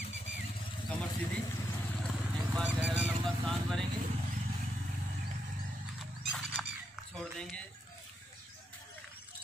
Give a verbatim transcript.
कमर सीधी। एक बार गहरा लंबा सांस भरेंगे, छोड़ देंगे,